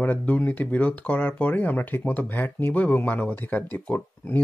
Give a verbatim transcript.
আমরা দুর্নীতি বিরোধ করার পরে আমরা ঠিকমতো ভ্যাট নিব এবং মানবাধিকার দিব।